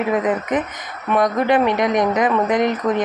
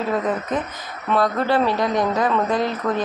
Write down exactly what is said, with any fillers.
மகுடமிடல் என்ற முதலில் கூறிய